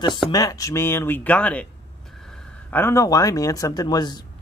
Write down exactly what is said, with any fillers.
this match, man. We got it. I don't know why, man. Something was